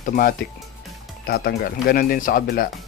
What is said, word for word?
automatic tatanggal. Ganon din sa kabila.